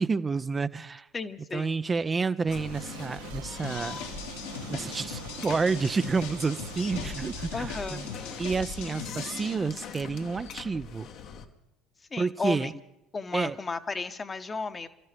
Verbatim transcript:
né? Sim, então sim. A gente entra aí nessa, nessa, nessa discórdia, digamos assim. Uhum. E assim, as bacilas querem um ativo. Sim, Porque, homem, com uma, é, com uma aparência mais de homem.